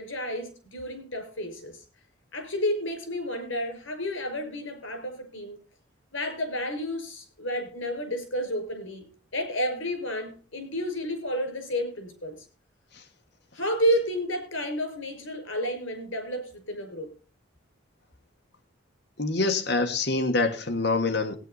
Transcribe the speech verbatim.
energized during tough phases. Actually, it makes me wonder, have you ever been a part of a team where the values were never discussed openly, yet everyone intuitively followed the same principles? How do you think that kind of natural alignment develops within a group? Yes, I've seen that phenomenon